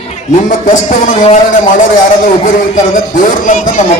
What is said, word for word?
ನಿಮ್ಮ ಕಷ್ಟವನ್ನು ನಿವಾರಣೆ ಮಾಡೋರು ಯಾರಾದ್ರೂ ಒಬ್ಬರು ಇರ್ತಾರೆ ಅಂದ್ರೆ ದೇವ್ರನ್ನಂತ ನಮ್ಮ